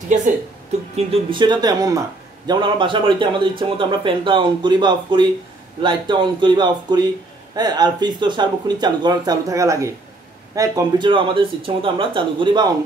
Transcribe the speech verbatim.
ঠিক আছে। তো কিন্তু বিষয়টা তো এমন না, যেমন আমরা বাসা বাড়িতে আমাদের ইচ্ছা মতো আমরা ফ্যানটা অন করি বা অফ করি, লাইটটা অন করি বা অফ করি, হ্যাঁ। আর ফ্রিজ তো সার্বক্ষণিক চালু করা চালু থাকা লাগে, হ্যাঁ। কম্পিউটারও আমাদের ইচ্ছা মতো আমরা চালু করি বা অন